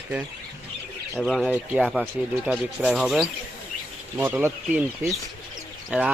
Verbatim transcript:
এবং এই টিয়া পাখি দুইটা বিক্রয় হবে, মোট হলো তিন পিস।